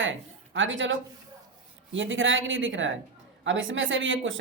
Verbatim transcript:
है। आगे चलो, ये दिख रहा है कि नहीं दिख रहा है। अब इसमें से भी एक क्वेश्चन